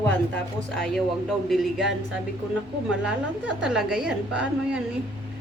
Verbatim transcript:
Tapos ayaw, wag daw diligan. Sabi ko, naku, malalanta talaga yan. Paano yan eh?